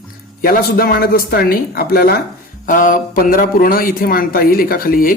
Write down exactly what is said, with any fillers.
याला सुद्धा मांडत असताना आपल्याला पंधरा पूर्ण इथे मांडता येईल एका खाली एक.